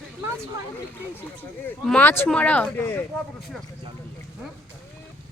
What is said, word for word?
মাছ মারা